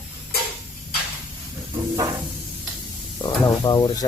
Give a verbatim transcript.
So, walang power siya.